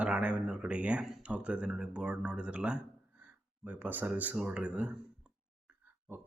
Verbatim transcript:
ರಾಣೆಬೆನ್ನೂರು ಕಡೆಗೆ ಹೋಗ್ತಾಯಿದೆ ನೋಡಿ. ಬೋರ್ಡ್ ನೋಡಿದ್ರಲ್ಲ, ಬೈಪಾಸ್ ಸರ್ವಿಸ್ ರೋಡ್ ಇದು.